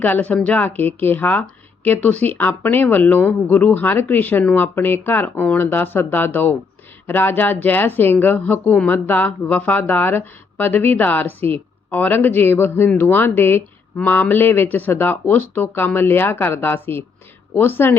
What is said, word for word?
ਗੱਲ ਸਮਝਾ ਕੇ ਕਿਹਾ ਕਿ ਤੁਸੀਂ ਆਪਣੇ ਵੱਲੋਂ ਗੁਰੂ ਹਰਕ੍ਰਿਸ਼ਨ ਨੂੰ ਆਪਣੇ ਘਰ ਆਉਣ ਦਾ ਸੱਦਾ ਦਿਓ। ਰਾਜਾ ਜੈ ਸਿੰਘ ਹਕੂਮਤ ਦਾ ਵਫਾਦਾਰ ਪਦਵੀਦਾਰ ਸੀ। ਔਰੰਗਜ਼ੇਬ ਹਿੰਦੂਆਂ ਦੇ ਮਾਮਲੇ ਵਿੱਚ ਸਦਾ ਉਸ ਤੋਂ ਕੰਮ ਲਿਆ ਕਰਦਾ ਸੀ। ਉਸ ਨੇ